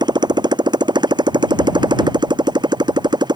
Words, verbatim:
(no speech)